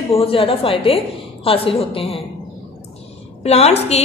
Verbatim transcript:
बहुत ज़्यादा फायदे हासिल होते हैं। प्लांट्स की